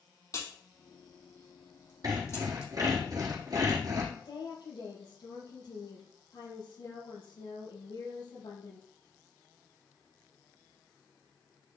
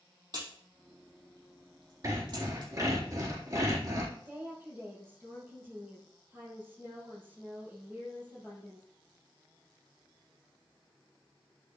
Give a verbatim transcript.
Day after day, the storm continued, piling snow on snow in weirless abundance.